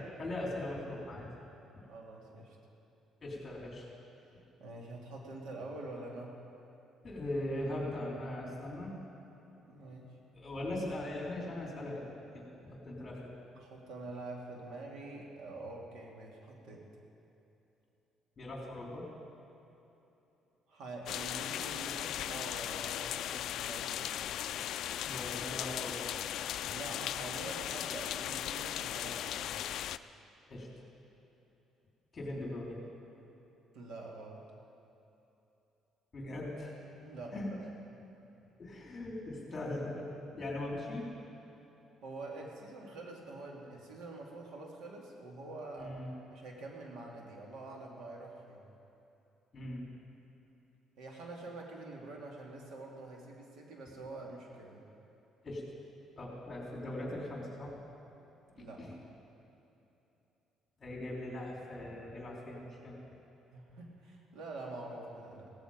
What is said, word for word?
خليها اسئله مفتوحه عادي. خلاص قشطة. قشطه يا باشا. ماشي، هتحط انت الاول ولا انا؟ إيه، هبدا بقى، استنى. ماشي. ولا اسال يا باشا، انا اسالك. حط انت الأول. احط انا لاعب في دماغي. آه، اوكي ماشي، حطيت. بيلعب في اوروبا. حقيقي. بيلعب في اوروبا. لا حاليا. قشطه. كيفن دي بروين. لا برضه. بجد. لا. استنى، يعني هو مشي. هو السيزون خلص، هو السيزون المفروض خلاص خلص، وهو امم مش هيكمل مع نادي، الله اعلم بقى هيروح فين. امم هي حالة شبه كيفن دي بروين عشان لسه برضه هيسيب السيتي، بس هو مش كده. قشطه. طب في الدوريات الخمسه صح؟ لا. هي جايب لي لاعب في- بيلعب فين، مش فاهم. لا لا، معروف، ما تقلقش.